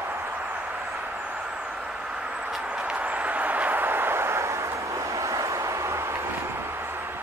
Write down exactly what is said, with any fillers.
(no speech)